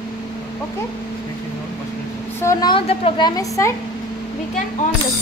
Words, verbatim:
Okay. So now the program is set. We can on the